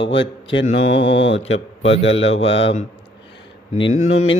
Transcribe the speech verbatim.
వచ్చెనో చెప్పగలవా? నిన్ను